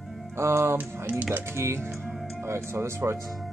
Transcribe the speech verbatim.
Um, I need that key. Alright, so this part's